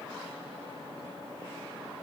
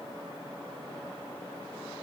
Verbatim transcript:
(no speech)